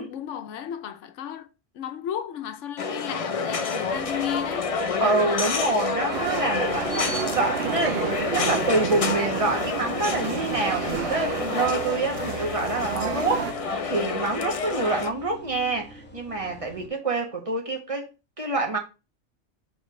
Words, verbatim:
bún bò Huế mà còn phải có mắm ruốc nữa hả? Sao lại lạ vậy? Ăn nghe đấy. Ừ, đúng rồi, đó nó là gọi cái rất là tùy vùng miền gọi cái mắm đó là như thế nào. Nơi tôi á, tôi gọi đó là mắm ruốc. Thì mắm ruốc có nhiều loại mắm ruốc nha, nhưng mà tại vì cái quê của tôi cái cái cái loại mắm